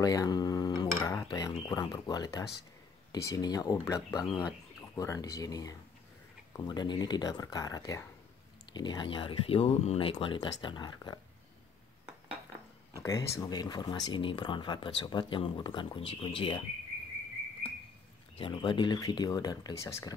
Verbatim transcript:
yang murah atau yang kurang berkualitas, di sininya oblak banget ukuran di sininya. Kemudian ini tidak berkarat ya. Ini hanya review mengenai kualitas dan harga. Oke, semoga informasi ini bermanfaat buat sobat yang membutuhkan kunci-kunci ya. Jangan lupa di like video dan klik subscribe.